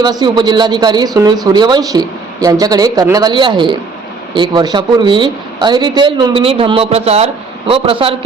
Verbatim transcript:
निवासी उपजिल्हाधिकारी सुनील सूर्यवंशी यांच्याकडे करण्यात आली आहे। एक वर्षापूर्वी अहेरी ते लुंबिनी धम्मप्रचार व प्रसार